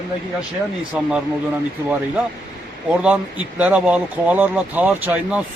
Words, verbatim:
yaşayan insanların o dönem itibarıyla oradan iplere bağlı kovalarla Tağır Çayı'ndan